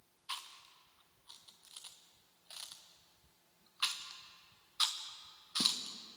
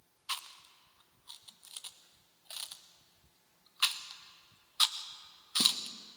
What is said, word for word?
(no speech)